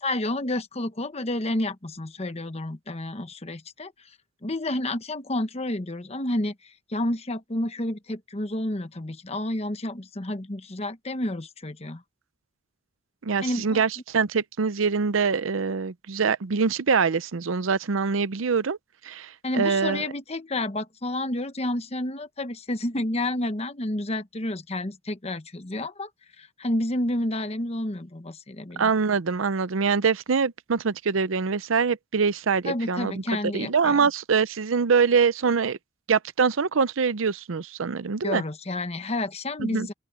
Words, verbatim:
Sadece ona göz kulak olup ödevlerini yapmasını söylüyordur muhtemelen o süreçte. Biz de, hani, akşam kontrol ediyoruz ama, hani, yanlış yaptığında şöyle bir tepkimiz olmuyor tabii ki de. "A, yanlış yapmışsın, hadi düzelt." demiyoruz çocuğa. Ya, Hani, sizin bu gerçekten tepkiniz yerinde, eee, güzel, bilinçli bir ailesiniz. Onu zaten anlayabiliyorum. Hani, bu Eee soruya bir tekrar bak falan diyoruz. Yanlışlarını tabii sesine gelmeden, hani, düzelttiriyoruz. Kendisi tekrar çözüyor ama, hani, bizim bir müdahalemiz olmuyor babasıyla birlikte. Anladım, anladım. Yani Defne matematik ödevlerini vesaire hep bireysel Tabii, yapıyor tabii, anladığım kendi kadarıyla yapıyor. ama s eee, sizin böyle sonra yaptıktan sonra kontrol ediyorsunuz sanırım, değil mi? Diyoruz. Yani her akşam Hı hı. biz